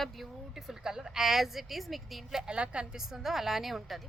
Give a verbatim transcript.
Beautiful colour as it is మీకు దీంట్లో ఎలా కనిపిస్తుందో అలానే ఉంటుంది.